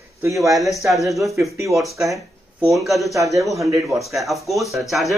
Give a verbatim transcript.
तो ये wireless charger जो है फिफ्टी वॉट्स का है, फोन का जो चार्जर है वो हंड्रेड वॉट्स का है। Of course charger